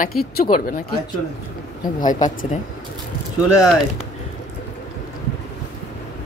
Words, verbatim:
না, কিচ্ছু করবে না। ভয় পাচ্ছে না, চলে আয়।